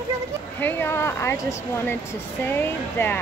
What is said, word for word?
Hey y'all, I just wanted to say that